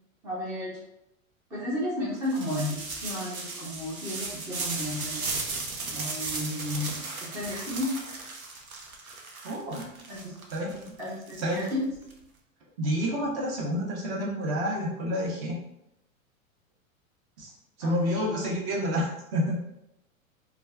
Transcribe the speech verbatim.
A ver, pues de series me gustan como de ficción, como ciencia ficción muy grande. Stranger Things. Oh, ¿está bien? ¿Has visto Stranger Things? Llegué como hasta la segunda o tercera temporada y después la dejé. Se me olvidó seguir viéndola.